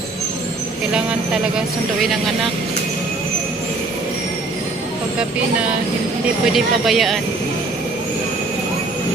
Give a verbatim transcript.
Kailangan talaga sunduin ang anak. Paggabi na hindi pwede pabayaan.